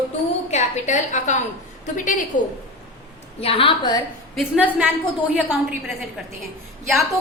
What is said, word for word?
To capital account. तो बेटे देखो यहाँ पर बिजनेसमैन को दो ही अकाउंट रिप्रेजेंट करते हैं, या तो